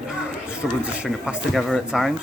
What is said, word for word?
struggling to string a pass together at times.